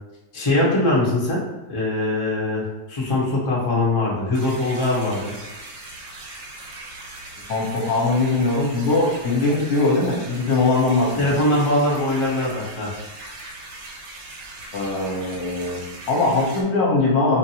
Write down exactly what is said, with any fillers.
Şey hatırlar mısın sen? Ee, Susam Sokağı falan vardı. Hugo Tolgağ vardı. Son sokağımı bilmiyorum. Hugo bildiğimiz Hugo değil mi? Bizim olandan bahsediyor. Telefondan bağlanıp oynarlar hatta. Ee, ama hatırlıyorum gibi ama